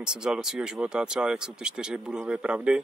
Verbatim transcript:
jsem vzal do svého života třeba, jak jsou ty čtyři Budhovy pravdy.